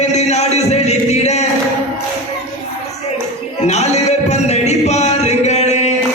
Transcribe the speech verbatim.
நாடு செழித்திட நாலு வெப்பந்தடி பாருங்களே.